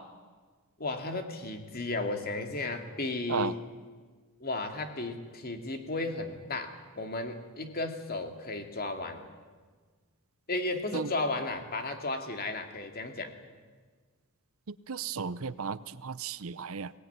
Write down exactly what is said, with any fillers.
哇，它的体积啊，我想一下啊，啊，比哇，它体体积不会很大，我们一个手可以抓完，也也不是抓完了，把它抓起来了，可以这样讲。一个手可以把它抓起来呀、